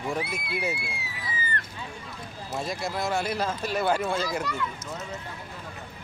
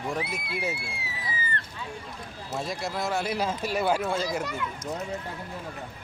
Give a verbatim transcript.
बोरातली कीड आहे ती. मजा करण्यावर आली ना लय भारी मजा करते ती.